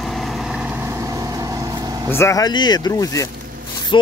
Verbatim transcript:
Взагалі, друзі,